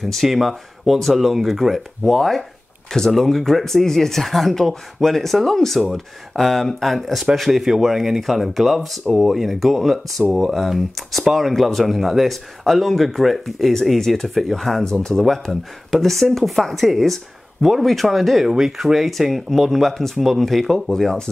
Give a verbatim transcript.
Consumer wants a longer grip. Why? Because a longer grip's easier to handle when it's a longsword, um, and especially if you're wearing any kind of gloves or you know gauntlets or um, sparring gloves or anything like this, a longer grip is easier to fit your hands onto the weapon. But the simple fact is, what are we trying to do? Are we creating modern weapons for modern people? Well, the answer